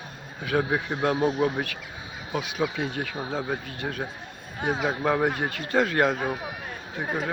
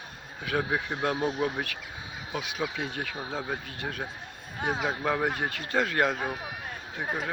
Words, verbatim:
żeby chyba mogło być po sto pięćdziesiąt, nawet widzę, że jednak małe dzieci też jadą, tylko że